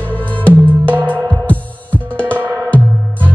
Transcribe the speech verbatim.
(no speech)